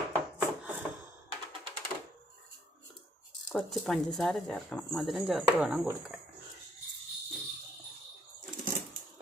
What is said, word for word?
കുറച്ച് പഞ്ചസാര ചേർക്കണം. മധുരം ചേർത്ത് വേണം കൊടുക്കാൻ.